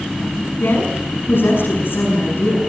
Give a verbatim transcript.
Yet, possessed of the sudden idea,